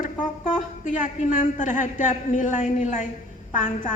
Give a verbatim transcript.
memperkokoh keyakinan terhadap nilai-nilai Pancasila.